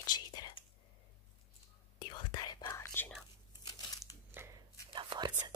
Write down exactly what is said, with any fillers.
decidere di voltare pagina. La forza